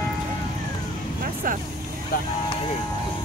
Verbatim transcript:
Masa? Tak. Okay.